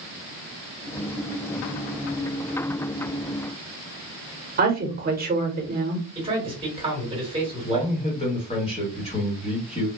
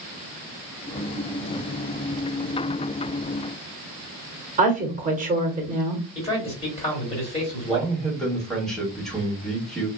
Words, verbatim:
I feel quite sure of it now. He tried to speak calmly, but his face was white. Long had been the friendship between V Q